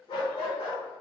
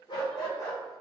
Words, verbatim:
(no speech)